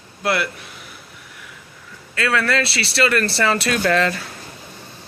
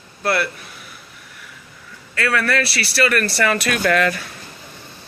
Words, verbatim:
But even then, she still didn't sound too bad.